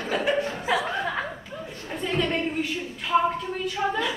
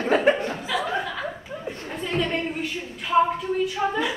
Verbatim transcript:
I'm saying that maybe we shouldn't talk to each other.